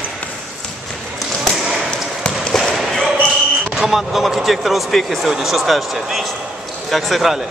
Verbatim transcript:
Команда Дом архитектора успехи сегодня, что скажете? Отлично. Как сыграли?